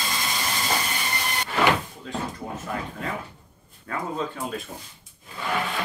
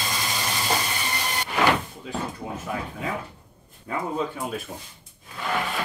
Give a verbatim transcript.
Put this one to one side for now. Now we're working on this one.